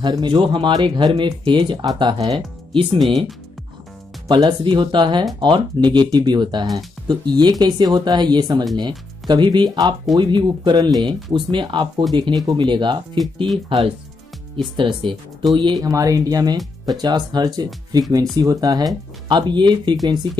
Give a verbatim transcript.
घर में जो हमारे घर में फेज आता है इसमें प्लस भी होता है और नेगेटिव भी होता है। तो ये कैसे होता है ये समझ लें। कभी भी आप कोई भी उपकरण लें उसमें आपको देखने को मिलेगा पचास हर्ट्ज इस तरह से। तो ये हमारे इंडिया में पचास हर्ट्ज फ्रीक्वेंसी होता है। अब ये फ्रीक्वेंसी